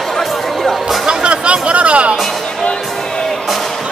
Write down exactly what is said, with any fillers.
상살 싸움 걸어라.